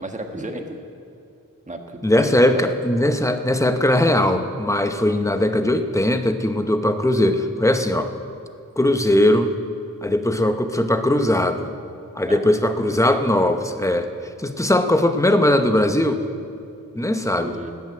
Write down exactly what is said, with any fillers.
Mas era cruzeirense na época que você Nessa época, vivia? nessa, nessa época era real, mas foi na década de oitenta que mudou para Cruzeiro. Foi assim, ó, Cruzeiro, aí depois foi, foi para Cruzado, aí depois para Cruzado Novos. É. Tu, tu sabe qual foi a primeira moeda do Brasil? Nem sabe.